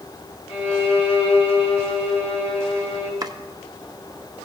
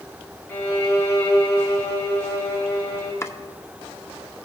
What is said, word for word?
(no speech)